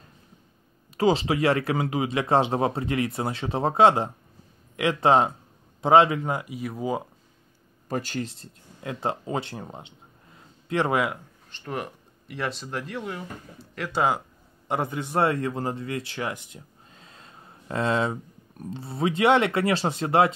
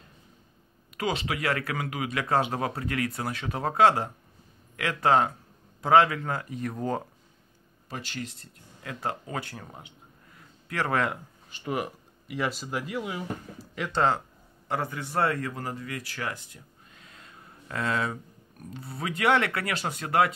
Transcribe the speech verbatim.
то, что я рекомендую для каждого определиться насчет авокадо, это правильно его почистить. Это очень важно. Первое, что я всегда делаю, это разрезаю его на две части. В идеале, конечно, всегда